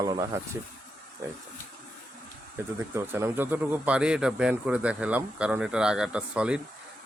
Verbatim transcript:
ভালো না হাঁচি। এই এটা দেখতে পাচ্ছেন, আমি যতটুকু পারি এটা ব্যান্ড করে দেখালাম, কারণ এটার আগাটা সলিড